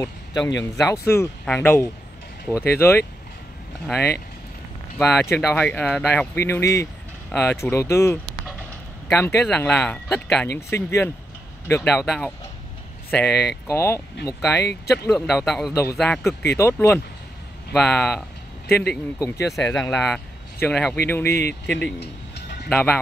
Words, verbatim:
một trong những giáo sư hàng đầu của thế giới. Đấy. Và trường đại, đại học Vinuni, uh, chủ đầu tư, cam kết rằng là tất cả những sinh viên được đào tạo sẽ có một cái chất lượng đào tạo đầu ra cực kỳ tốt luôn. Và Thiên Định cũng chia sẻ rằng là trường đại học Vinuni Thiên Định đào vào